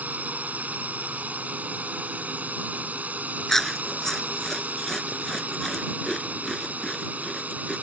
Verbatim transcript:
(no speech)